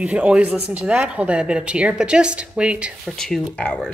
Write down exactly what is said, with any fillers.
You can always listen to that, hold on a bit up to your ear, but just wait for two hours.